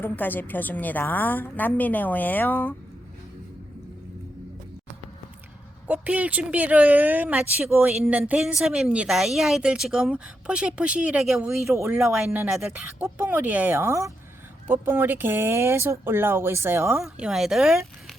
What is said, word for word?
무릎까지 펴줍니다. 남미네오예요. 꽃필 준비를 마치고 있는 댄섬입니다. 이 아이들 지금 포실포실하게 위로 올라와 있는 아들 다 꽃봉오리예요. 꽃봉오리 계속 올라오고 있어요. 이 아이들